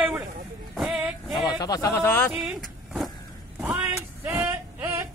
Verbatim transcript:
Sabar, sabar, sabar, sabar.